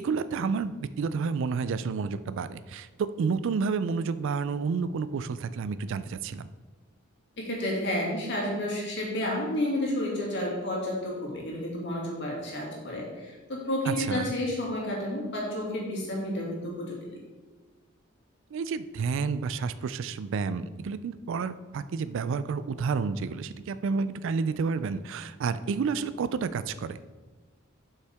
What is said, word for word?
এগুলাতে আমার ব্যক্তিগতভাবে মনে হয় যে আসলে মনোযোগটা বাড়ে। তো নতুনভাবে মনোযোগ বাড়ানোর অন্য কোনো কৌশল থাকলে আমি একটু জানতে চাচ্ছিলাম। এক্ষেত্রে ধ্যান, শ্বাস-প্রশ্বাসের ব্যায়াম, নিয়মিত শরীরচর্চা আর পর্যাপ্ত ঘুম এগুলো কিন্তু মনোযোগ বাড়াতে সাহায্য করে। তো প্রকৃতির আচ্ছা, কাছে সময় কাটানো বা চোখের বিশ্রাম এটাও কিন্তু উপযোগী। এই যে ধ্যান বা শ্বাস-প্রশ্বাসের ব্যায়াম এগুলো কিন্তু পড়ার ফাঁকে যে ব্যবহার করার উদাহরণ যেগুলো সেটা কি আপনি আমাকে একটু কাইন্ডলি দিতে পারবেন? আর এগুলো আসলে কতটা কাজ করে?